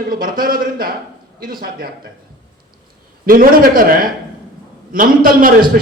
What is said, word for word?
ಬರ್ತಾ ಇರೋದ್ರಿಂದ ಇದು ಸಾಧ್ಯ ಆಗ್ತಾ ಇದೆ. ನೀವು ನೋಡಬೇಕಾದ್ರೆ ನಮ್ಮ ತಲೆಮಾರು ಎಸ್ಪೆಷಲಿ